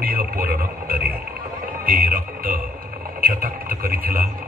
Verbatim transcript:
ପ୍ରିୟ ପୁଅର ରକ୍ତରେ ଏ ରକ୍ତ କ୍ଷତାକ୍ତ କରିଥିଲା।